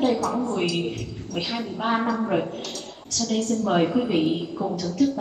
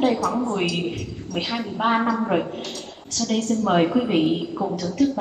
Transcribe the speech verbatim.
Đây khoảng mười, mười hai, mười ba năm rồi. Sau đây xin mời quý vị cùng thưởng thức